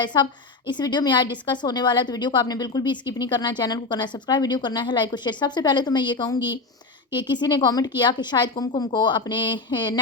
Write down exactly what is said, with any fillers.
सब इस वीडियो में आज डिस्कस होने वाला है, तो वीडियो को आपने बिल्कुल भी स्किप नहीं करना है, चैनल को करना है सब्सक्राइब, वीडियो करना है लाइक और शेयर। सबसे पहले तो मैं ये कहूँगी कि किसी ने कमेंट किया कि शायद कुमकुम को अपने